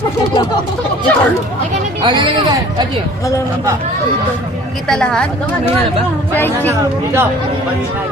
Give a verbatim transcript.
Kita lahat? Fried chicken.